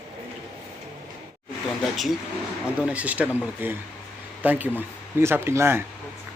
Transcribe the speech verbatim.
வந்தாச்சு. வந்தோடனே சிஸ்டர் நம்மளுக்கு தேங்க்யூம்மா. நீங்கள் சாப்பிட்டீங்களா?